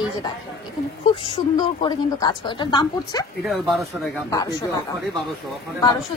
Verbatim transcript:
এই যে দেখেন এখানে খুব সুন্দর করে কিন্তু কাজ করে। এটার দাম পড়ছে এটা বারোশো টাকা, বারোশো টাকা, বারোশো